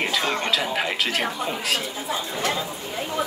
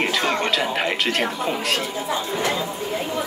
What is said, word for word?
列车与站台之间的空隙。